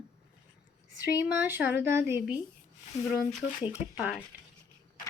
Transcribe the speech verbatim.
শ্রী মা সারদা দেবী গ্রন্থ থেকে পাঠ।